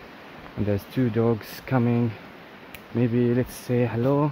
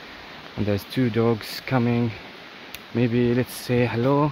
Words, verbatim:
and there's two dogs coming. Maybe let's say hello.